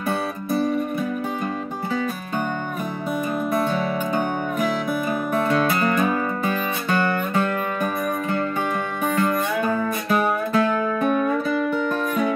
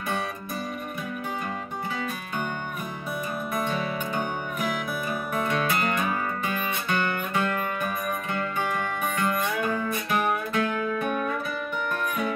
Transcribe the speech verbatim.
(no speech)